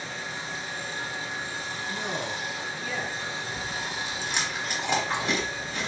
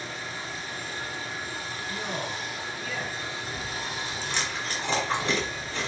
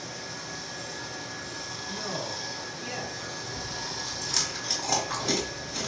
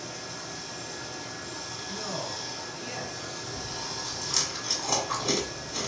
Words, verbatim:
No. Yes.